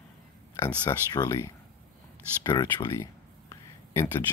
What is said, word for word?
ancestrally, spiritually, intergenerationally.